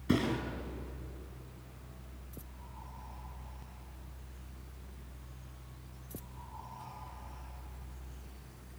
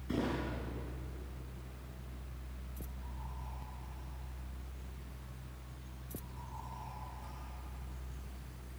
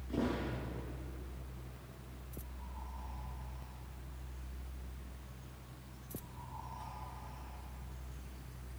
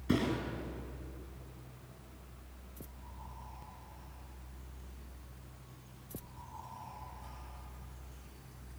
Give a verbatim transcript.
(no speech)